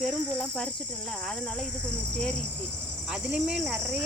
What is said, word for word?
பெரும்பூலாம் பறிச்சிட்டல, அதனால இது கொஞ்சம் தேறிச்சு. அதுலேயுமே நிறைய